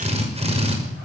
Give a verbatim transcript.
(no speech)